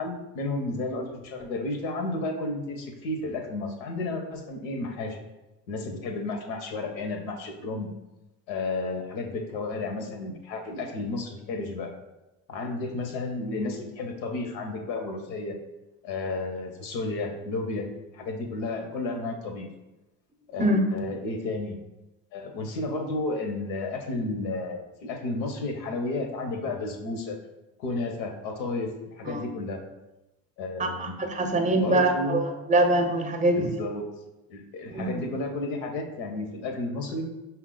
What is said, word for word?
منهم زي ما قلت الشيخ درويش ده عنده بقى كل اللي نفسك فيه في الاكل المصري. عندنا مثلا ايه محاشي، الناس اللي بتحب المحشي، محشي ورق عنب، محشي كرنب، آه حاجات بالكوارع مثلا، حاجات الاكل المصري الحرش بقى. عندك مثلا للناس اللي بتحب الطبيخ عندك بقى ملوخيه، آه فاصوليا، لوبيا، الحاجات دي كلها كل انواع الطبيخ. آه امم آه، ايه تاني؟ آه ونسينا برضو الاكل ال- في الاكل المصري الحلويات، عندك بقى بسبوسه، كنافه، قطايف، الحاجات دي اه كلها. آه احمد حسنين بقى برضو ولبن والحاجات دي. بالظبط. الحاجات دي مم. كلها، كل دي حاجات يعني في الاكل المصري